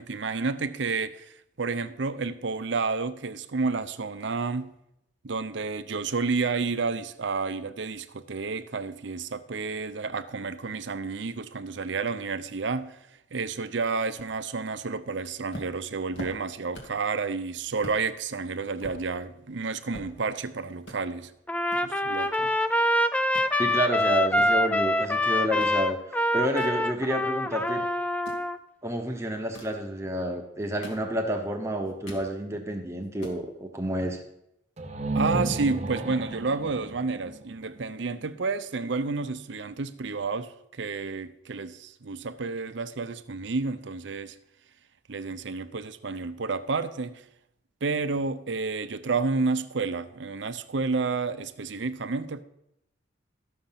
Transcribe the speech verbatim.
Imagínate que, por ejemplo, el Poblado, que es como la zona donde yo solía ir a, dis- a ir de discoteca, de fiesta, pues, a, a comer con mis amigos cuando salía de la universidad, eso ya es una zona solo para extranjeros, se volvió demasiado cara y solo hay extranjeros allá, ya no es como un parche para locales. Eso es loco. Sí, claro, o sea, eso se volvió casi que dolarizado. Pero bueno, yo, yo quería preguntarte cómo funcionan las clases, o sea, ¿es alguna plataforma o tú lo haces independiente o, o cómo es? Ah, sí, pues bueno, yo lo hago de dos maneras. Independiente, pues, tengo algunos estudiantes privados que, que les gusta pues las clases conmigo, entonces les enseño pues español por aparte. Pero eh, yo trabajo en una escuela, en una escuela específicamente